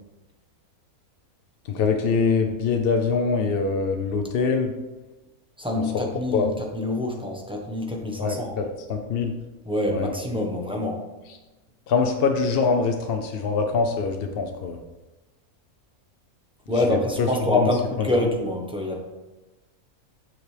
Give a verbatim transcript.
Donc avec les billets d'avion et euh, l'hôtel, Ça on remonte sort quatre mille, pourquoi? quatre mille euros, je pense. quatre mille, quatre mille cinq Ouais, cents. quatre cinq mille. Ouais, Ouais. maximum, hein, vraiment. Après, moi, je suis pas du genre à me restreindre. Si je vais en vacances, euh, je dépense, quoi. Je Ouais, fais non, mais je peu pense que tu auras plein de coups de cœur et fonction. tout, hein. Toi, y a